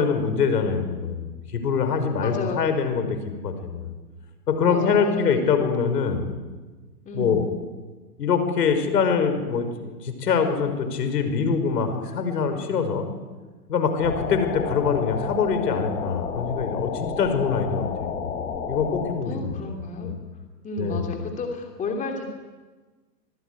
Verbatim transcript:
문제잖아요. 기부를 하지 말고 맞아요. 사야 되는 건데 기부가 되는 거예요. 그러니까 그런 맞아요. 페널티가 있다 보면은 뭐 음. 이렇게 시간을 뭐 지체하고선 또 질질 미루고 막 사기 사기 싫어서 그러니까 막 그냥 그때그때 바로바로 그냥 사버리지 않을까 그런 생각이 어 진짜 좋은 아이디어 같아요. 이거 꼭 해보고 어 싶어요. 그런가요? 음 네. 맞아요. 그것도 월말 대